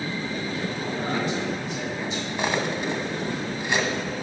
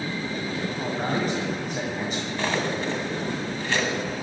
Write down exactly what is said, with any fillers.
Alright, second one.